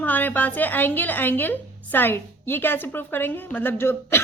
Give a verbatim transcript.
हमारे पास है angle angle side, ये कैसे प्रूफ करेंगे, मतलब जो